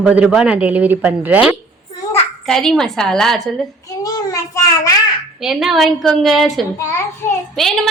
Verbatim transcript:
ஐம்பது ரூபாய் நான் டெலிவரி பண்றேன். கறி மசாலா சொல்லு. என்ன வாங்கிக்கோங்க சொல்லு. வேணுமா?